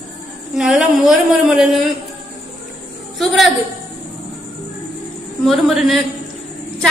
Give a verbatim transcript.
நல்லா மொறு மொறு மொறுன்னு சூப்பரா இருக்கு. மொறு மொறுன்னு